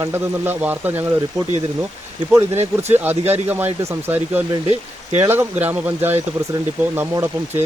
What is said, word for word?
കണ്ടതെന്നുള്ള വാർത്ത ഞങ്ങൾ റിപ്പോർട്ട് ചെയ്തിരുന്നു. ഇപ്പോൾ ഇതിനെക്കുറിച്ച് ആധികാരികമായിട്ട് സംസാരിക്കുവാൻ വേണ്ടി കേളകം ഗ്രാമപഞ്ചായത്ത് പ്രസിഡന്റ് ഇപ്പോൾ നമ്മോടൊപ്പം